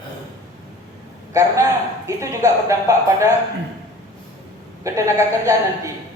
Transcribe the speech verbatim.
Karena itu juga berdampak pada ketenaga kerjaan nanti.